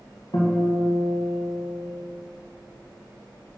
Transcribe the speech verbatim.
(no speech)